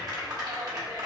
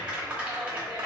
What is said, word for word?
(no speech)